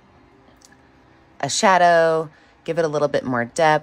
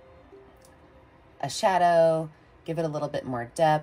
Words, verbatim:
a shadow, give it a little bit more depth.